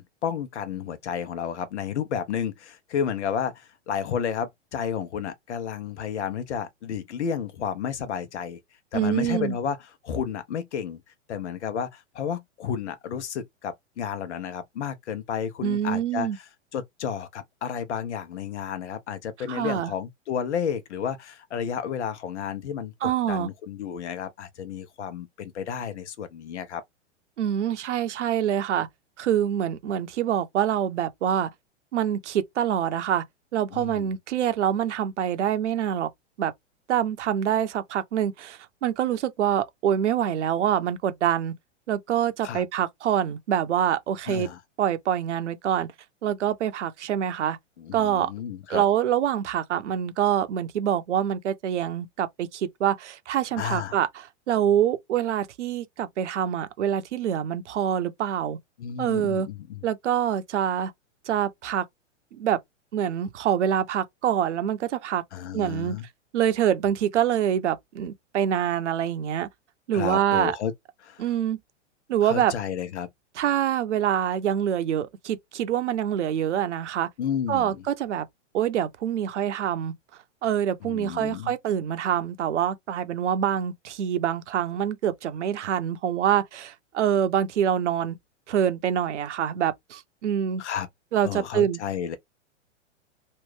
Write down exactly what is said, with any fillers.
ป้องกันหัวใจของเราครับในรูปแบบหนึ่งคือเหมือนกับว่าหลายคนเลยครับใจของคุณน่ะกำลังพยายามที่จะหลีกเลี่ยงความไม่สบายใจแต่อืมันไม่ใช่เป็นเพราะมว่าคุณน่ะไม่เก่งแต่เหมือนกับว่าเพราะว่าคุณน่ะรู้สึกกับงานเหล่านั้นน่ะครับมากเกินไปคุอืณอาจจะมจดจ่อกับอะไรบางอย่างในงานนะครับอาจจะเป็นในค่ะเรื่องของตัวเลขหรือว่าระยะเวลาของงานที่มันกอ้อ ดดันคุณอยู่อย่างเงี้ยครับอาจจะมีความเป็นไปได้ในส่วนนี้อะครับอืมใช่ใช่เลยค่ะคือเหมือนเหมือนที่บอกว่าเราแบบว่ามันคิดตลอดอะค่ะแล้วพอมันอืมเครียดแล้วมันทำไปได้ไม่นานหรอกแบบจำทำได้สักพักหนึ่งมันก็รู้สึกว่าโอ๊ยไม่ไหวแล้วอะมันกดดันแล้วก็จะไปครับพักผ่อนแบบว่าโอเคอาปล่อยปล่อยงานไว้ก่อนแล้วก็ไปพักใช่ไหมคะอืก็มครับแล้วระหว่างพักอะมันก็เหมือนที่บอกว่ามันก็จะยังกลับไปคิดว่าถ้าฉันอาพักอะ แล้วเวลาที่กลับไปทำอะเวลาที่เหลือมันพอหรือเปล่าอืเออมๆๆๆๆแล้วก็จะจะพักแบบเหมือนขอเวลาพักก่อนแล้วมันก็จะพักอเหมือนาเลยเถิดบางทีก็เลยแบบอืมไปนานอะไรอย่างเงี้ยหรือว่าครับโอ้เข้าอืมหรือว่าแบบเข้าใจเลยครับถ้าเวลายังเหลือเยอะคิดคิดว่ามันยังเหลือเยอะอะนะคะอืมก็ก็จะแบบโอ๊ยเดี๋ยวพรุ่งนี้ค่อยทำ เออเดี๋ยวพอืรุ่งนี้ค่อยค่อยมตื่นมาทำแต่ว่ากลายเป็นว่าบางทีบางครั้งมันเกือบจะไม่ทันเพราะว่าเอ่อบางทีเรานอนเพลินไปหน่อยอะค่ะแบบอืมครับเราเออจะตื่นเข้าใจเลย